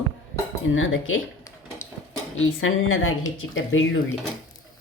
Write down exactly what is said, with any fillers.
ಇನ್ನು ಅದಕ್ಕೆ ಈ ಸಣ್ಣದಾಗಿ ಹೆಚ್ಚಿಟ್ಟ ಬೆಳ್ಳುಳ್ಳಿ